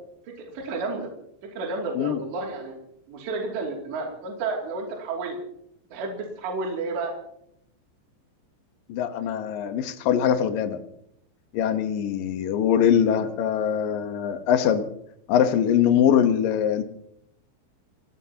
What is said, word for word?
فك- فكره جامده، فكره جامده بجد مم. والله يعني، مثيره جدا للدماغ. فانت لو انت تحول، تحب تتحول لايه بقى؟ لا انا نفسي اتحول لحاجه في الغابه، يعني غوريلا، آه، اسد. عارف ال- النمور ال-